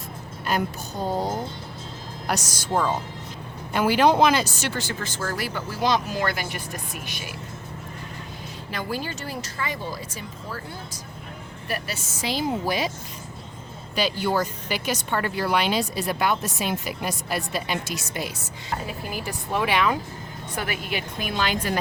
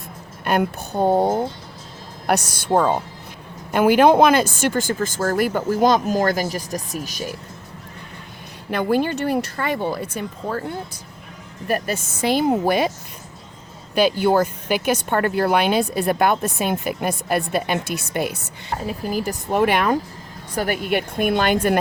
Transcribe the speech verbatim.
and pull a swirl. And we don't want it super, super swirly, but we want more than just a C shape. Now, when you're doing tribal, it's important that the same width that your thickest part of your line is, is about the same thickness as the empty space. And if you need to slow down so that you get clean lines in the